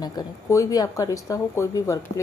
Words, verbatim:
ना करें। कोई भी आपका रिश्ता हो, कोई भी वर्क प्लेस